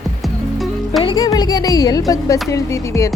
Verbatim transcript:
ಬೆಳಿಗ್ಗೆ ಬೆಳಿಗ್ಗೆನೆ ಎಲ್ಲಿ ಬಂದು ಬಸ್ ಇಳ್ದಿದ್ದೀವಿ ಅಂತ